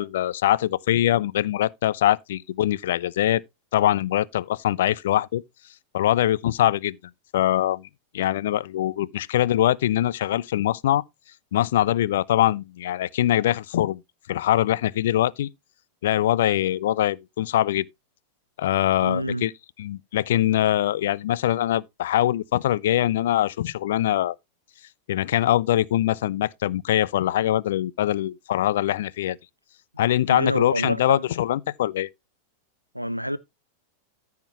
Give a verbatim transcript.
ساعات إضافية من غير مرتب، ساعات يجيبوني في الأجازات، طبعا المرتب أصلا ضعيف لوحده، فالوضع بيكون صعب جدا. ف يعني أنا بقى المشكلة دلوقتي إن أنا شغال في المصنع. المصنع ده بيبقى طبعا يعني أكنك داخل فرن في الحر اللي إحنا فيه دلوقتي. لا، الوضع الوضع بيكون صعب جدا. آه لكن لكن آه يعني مثلا أنا بحاول الفترة الجاية إن أنا أشوف شغلانة في مكان افضل، يكون مثلا مكتب مكيف ولا حاجه، بدل بدل الفرهده اللي احنا فيها دي. هل انت عندك الاوبشن ده برضه في شغلانتك ولا ايه؟